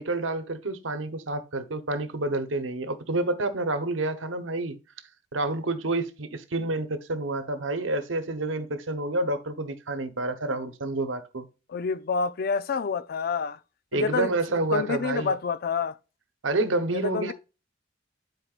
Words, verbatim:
Chemical डाल करके उस पानी को साफ करते हैं, उस पानी को बदलते नहीं है। और तुम्हें पता है अपना राहुल गया था ना भाई, राहुल को जो स्किन में इन्फेक्शन हुआ था भाई, ऐसे ऐसे जगह इन्फेक्शन हो गया और डॉक्टर को दिखा नहीं पा रहा था राहुल, समझो बात को। अरे बाप रे, ऐसा हुआ था? तो ज्यादा एकदम ऐसा हुआ था गंभीर नहीं ना भाई। बात हुआ था? अरे गंभीर ज्यादा हो गया। गंभीर?